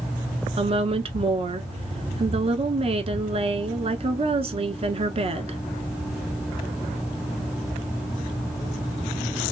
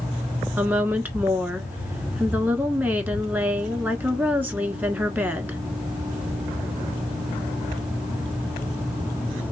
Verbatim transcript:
A moment more, and the little maiden lay like a rose leaf in her bed.